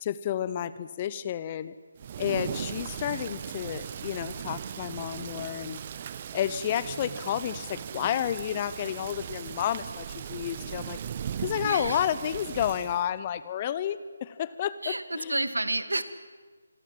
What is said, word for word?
to fill in my position, and she's starting to, you know, talk to my mom more, and and she actually called me, she's like, "Why are you not getting hold of your mom as much as you used to?" I'm like, "'Cause I got a lot of things going on." Like, "Really?" That's really funny.